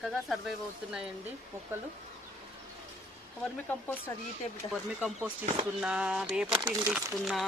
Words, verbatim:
చక్కగా సర్వైవ్ అవుతున్నాయండి మొక్కలు. వర్మి కంపోస్ట్ అడిగితే వర్మి కంపోస్ట్ ఇస్తున్నా, వేప పిండి ఇస్తున్నా.